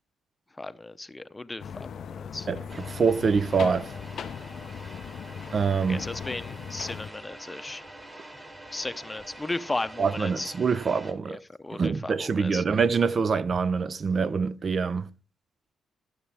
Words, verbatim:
Five minutes ago. We'll do five minutes. At four thirty-five. Um, okay, so it's been seven minutes-ish. Six minutes. We'll do five more five minutes. minutes. We'll do five more minutes. Yeah, we'll do five that should be good. Imagine if it was like nine minutes, then that wouldn't be um